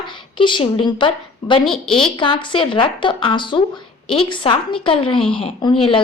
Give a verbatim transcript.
कि शिवलिंग पर बनी एक आंख से रक्त आंसू एक साथ निकल रहे हैं। उन्हें लगा